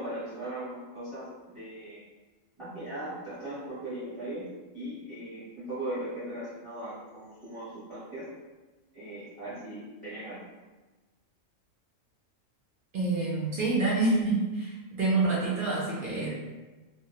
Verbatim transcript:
Ahora vamos a de más que nada trastornos broncoalimentarios y eh, un poco de lo que es relacionado a consumo de sustancias, eh, a ver si tenés ganas. Eh, sí, dale. Tengo un ratito, así que